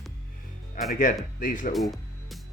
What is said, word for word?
And again, these little